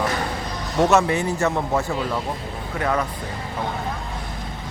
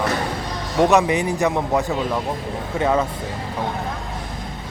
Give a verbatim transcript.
뭐가 메인인지 한번 마셔보려고. 그래, 알았어요. 가볼게.